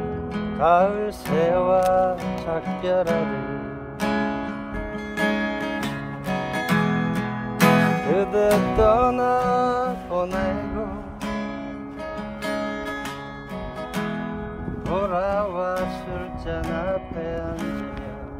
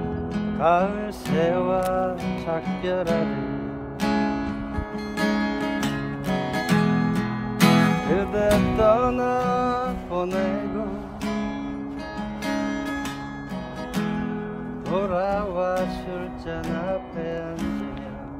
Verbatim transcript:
가을 새와 작별하리 그대 떠나보내고 돌아와 술잔 앞에 앉으면